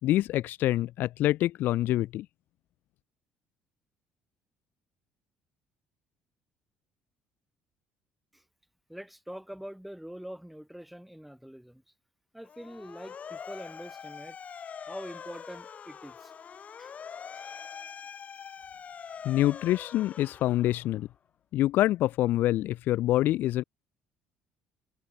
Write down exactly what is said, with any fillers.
These extend athletic longevity. Let's talk about the role of nutrition in athleticism. I feel like people underestimate how important it is. Nutrition is foundational. You can't perform well if your body isn't.